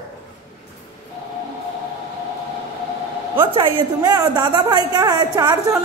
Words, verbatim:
वो चाहिए तुम्हें। और दादा भाई का है चार्ज होना